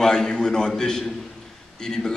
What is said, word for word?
I U and audition. Edie